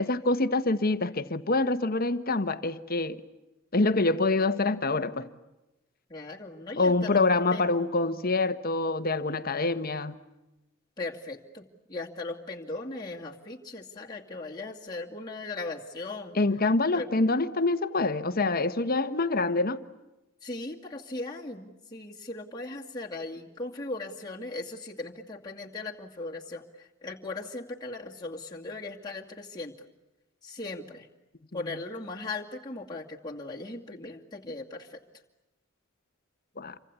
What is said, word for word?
esas cositas sencillitas que se pueden resolver en Canva es que es lo que yo he podido hacer hasta ahora, pues. Claro, ¿no? O un programa para un concierto de alguna academia. Perfecto. Y hasta los pendones, afiches, Sara, que vayas a hacer alguna grabación. En Canva los pendones también se puede. O sea, eso ya es más grande, ¿no? Sí, pero sí hay, sí, sí lo puedes hacer. Hay configuraciones, eso sí, tienes que estar pendiente de la configuración. Recuerda siempre que la resolución debería estar en trescientos. Siempre. Ponerla lo más alta como para que cuando vayas a imprimir te quede perfecto. Wow.